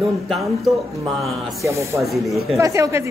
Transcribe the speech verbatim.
Non tanto, ma siamo quasi lì. Ma siamo quasi